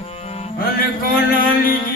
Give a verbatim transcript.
અને કાનાની